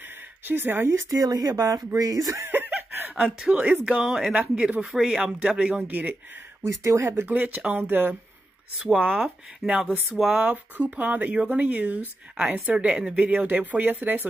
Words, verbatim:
She said, are you still in here buying Febreze? Until it's gone and I can get it for free, I'm definitely going to get it. We still have the glitch on the Suave. Now the Suave coupon that you're going to use, I inserted that in the video day before yesterday, so